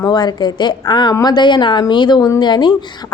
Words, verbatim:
అమ్మవారికి అయితే ఆ అమ్మ దయ నా మీద ఉంది అని